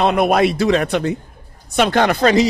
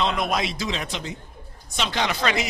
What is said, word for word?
I don't know why he do that to me. Some kind of friend he